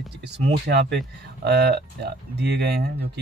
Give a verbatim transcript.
smooth यहाँ पे दिए गए हैं जो कि